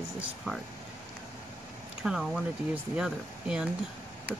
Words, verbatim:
Is this part. Kind of wanted to use the other end, but